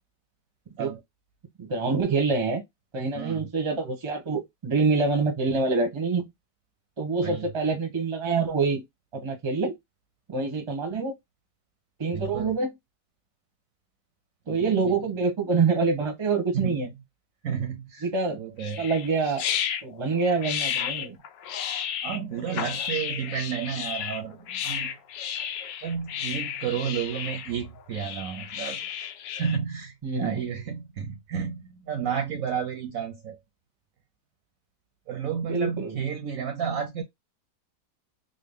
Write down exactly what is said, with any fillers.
अब ग्राउंड पे खेल रहे हैं, कहीं ना कहीं हम्म। उनसे ज्यादा होशियार तो ड्रीम इलेवन में खेलने वाले बैठे नहीं है। तो वो सबसे वही। पहले अपनी टीम लगाए और वही अपना खेल ले, वहीं से ही कमा ले वो तीन करोड़ रुपए। बिल्कुल। तो ये लोगों को बेवकूफ बनाने वाली बात है और कुछ नहीं है। किसी का वो तो है। अच्छा लग गया तो बन गया, वरना तो नहीं। हाँ, पूरा लक पे डिपेंड है ना यार। और मतलब एक करोड़ लोगों में एक पियाना, मतलब क्या हम्म। ही है। मतलब ना के बराबर ही चांस है। और लोग मतलब बिल्कुल। खेल भी रहे, मतलब आज के